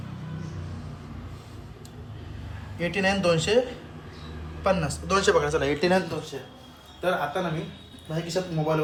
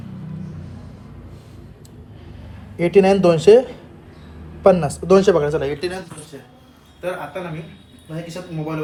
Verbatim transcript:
Eighty nine दोनशे पन्नास दोनशे बघा चला एटी नाईन दोनशे. तर आता ना मी माझ्या खिशात मोबाईल